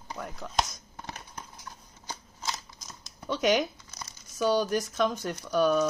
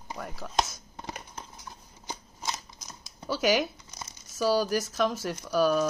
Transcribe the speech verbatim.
my god. Okay, so this comes with a